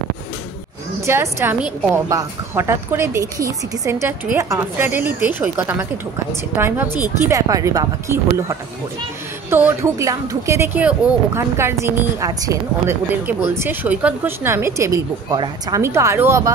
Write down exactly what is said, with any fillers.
Just আমি অবাক, হঠাৎ করে দেখি সিটি সেন্টার টুয়ে আফটার ডেলিতে সৈকত আমাকে ঢোকাচ্ছে। তো আমি ভাবছি একই ব্যাপার রে বাবা, কি হলো হঠাৎ করে। তো ঢুকলাম, ঢুকে দেখে ও ওখানকার যিনি আছেন ওদেরকে বলছে সৈকত ঘোষ নামে টেবিল বুক করা আছে। আমি তো আরও অবাক।